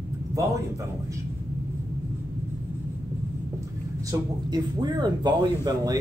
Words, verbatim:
volume ventilation. So if we're in volume ventilation,